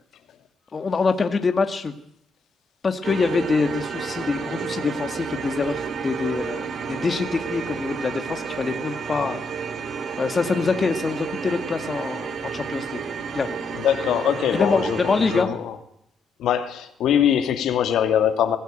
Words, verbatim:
On a, on a perdu des matchs parce qu'il y avait des, des soucis, des gros soucis défensifs et des erreurs, des, des, des déchets techniques au niveau de la défense qu'il fallait même pas. Euh, ça, ça, nous a, ça nous a coûté notre place en, en Champions League, clairement. D'accord, ok. Et bon, même, en, je, même en Ligue, je, hein. Ouais. Oui, oui, effectivement, j'ai regardé pas mal.